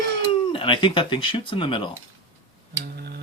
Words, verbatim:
And I think that thing shoots in the middle. Uh,